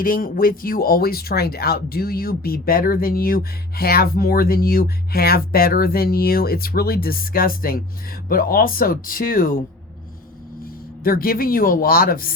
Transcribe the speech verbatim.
with you, always trying to outdo you, be better than you, have more than you, have better than you. It's really disgusting. But also, too, they're giving you a lot of